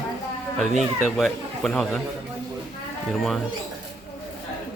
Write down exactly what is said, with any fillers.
Hari ni kita buat open house lah di rumah